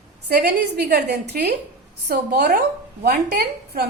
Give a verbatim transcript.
seven is bigger than three. So borrow one ten from